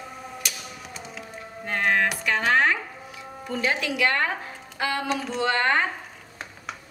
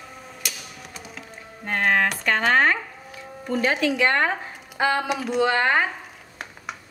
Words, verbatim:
Nah, sekarang Bunda tinggal uh, membuat